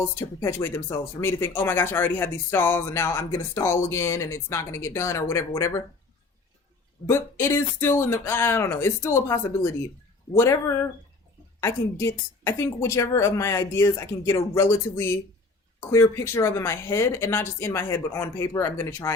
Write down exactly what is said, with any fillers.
to perpetuate themselves, for me to think, oh my gosh, I already had these stalls and now I'm going to stall again and it's not going to get done or whatever, whatever. But it is still in the, I don't know, it's still a possibility. Whatever I can get, I think whichever of my ideas I can get a relatively clear picture of in my head, and not just in my head, but on paper, I'm going to try